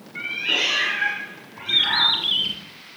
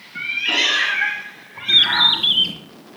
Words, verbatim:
(no speech)